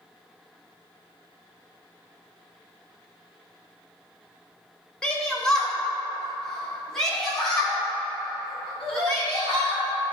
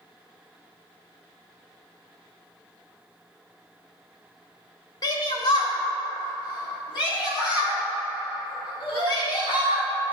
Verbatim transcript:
(no speech)